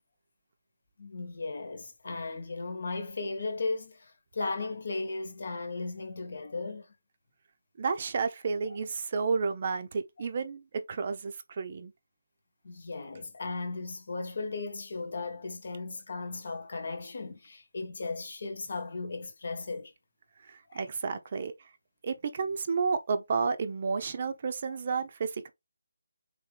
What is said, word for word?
Yes, and you know, my favorite is planning playlist and listening together. That shared feeling is so romantic, even across the screen. Yes, and these virtual dates show that distance can't stop connection. It just shifts how you express it. Exactly. It becomes more about emotional presence than physical.